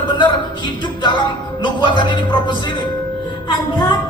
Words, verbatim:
benar hidup dalam nubuatan ini, profesi ini. And God